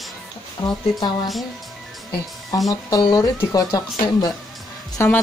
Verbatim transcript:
Roti tawarnya eh ono telur dikocok sih Mbak. Sama